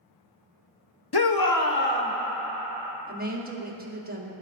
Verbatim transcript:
Amanda went to the dummy.